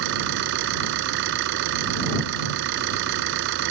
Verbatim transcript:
(no speech)